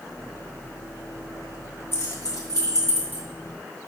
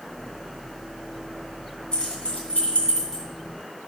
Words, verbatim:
(no speech)